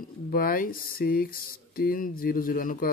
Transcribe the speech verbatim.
by sixteen hundred এনেকুৱা